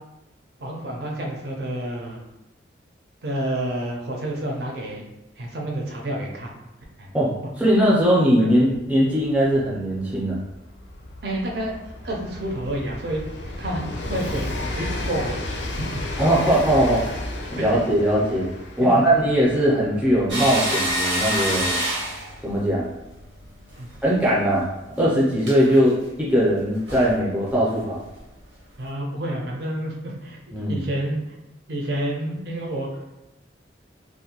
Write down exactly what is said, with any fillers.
往返方向车的的火车的时候拿给哎上面的查票员看。哦，所以那时候你年年纪应该是很年轻的。哎，大概二十出头而已啊，所以看这个不错。哦哦哦，了解了解。哇，那你也是很具有冒险的那个，怎么讲？很敢啊！二十几岁就一个人在美国到处跑。啊，不会啊，反正以前、嗯、以前因为我。